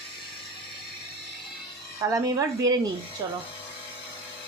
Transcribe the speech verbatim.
তাহলে আমি এবার বেড়ে নিই, চলো।